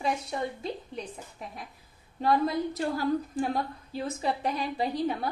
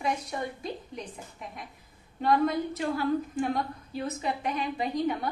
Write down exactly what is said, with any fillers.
Fresh salt भी ले सकते हैं। नॉर्मल जो हम नमक यूज करते हैं वही नमक